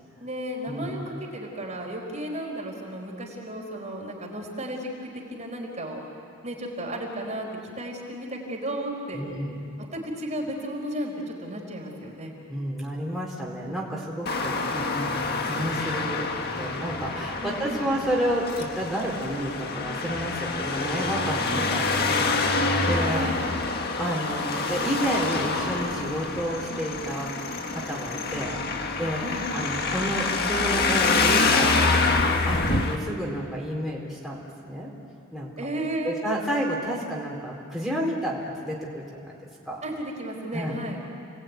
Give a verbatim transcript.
で、名前をかけてるから余計なんだろう、その昔のそのなんかノスタルジック的な何かをね、ちょっとあるかなって期待してみたけどって、うん。全く違う別物じゃんってちょっとなっちゃいますよね。うん、なりましたね。なんかすごく、うん、面白いって、なんか私はそれを一体誰か見に行ったか忘れましたけど、映画館で、で、あの、で、以前一緒に仕事をしていた方がいて、で、あの、この、その映画を見た後にすぐなんか E メールしたんですね。なんか、で、えさ最後確かなんかクジラみたいなやつ出てくるじゃないですー、あ、か。出てきますね。ははい。